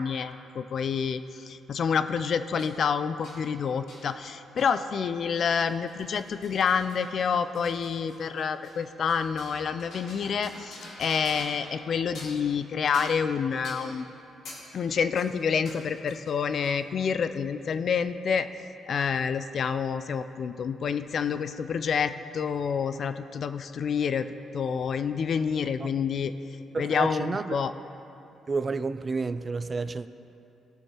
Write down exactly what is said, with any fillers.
ecco, poi facciamo una progettualità un po' più ridotta. Però sì, il, il progetto più grande che ho poi per, per quest'anno e l'anno a venire è, è quello di creare un, un, un centro antiviolenza per persone queer tendenzialmente. Eh, lo stiamo, stiamo appunto un po' iniziando questo progetto, sarà tutto da costruire, tutto in divenire, quindi vediamo un po'. Ti volevo fare i complimenti, lo stai accennando.